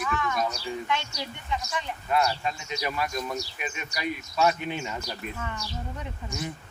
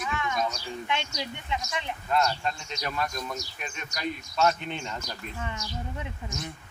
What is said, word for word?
चालले त्याच्या माग मग काही पाकी नाही ना असा बेस. बरोबर आहे.